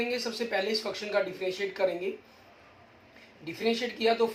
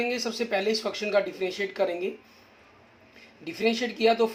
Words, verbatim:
सबसे पहले इस फंक्शन का डिफरेंशिएट करेंगे। डिफरेंशिएट किया तो